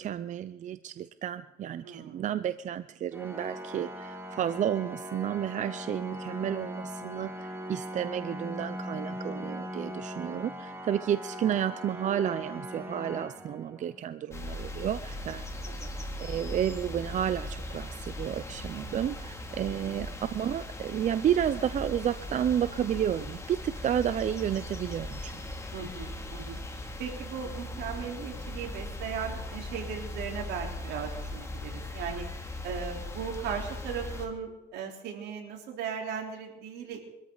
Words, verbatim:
Mükemmeliyetçilikten, yani, Hımm. kendimden beklentilerimin belki fazla olmasından ve her şeyin mükemmel olmasını isteme güdümden kaynaklanıyor diye düşünüyorum. Tabii ki yetişkin hayatıma hâlâ yansıyor, hâlâ sınanmam gereken durumlar oluyor. Eee, ve bu beni hâlâ çok rahatsız ediyor, aşamadım. Eee, ama, eee, ya, biraz daha uzaktan bakabiliyorum. Bir tık daha, daha iyi yönetebiliyorum çünkü. Hı hı. Hı hı. Peki bu mükemmeliyetçiliği besleyen, eee, şeyler üzerine belki biraz düşünebiliriz. Yani, eee, bu karşı tarafın, eee, seni nasıl değerlendirdiğiyle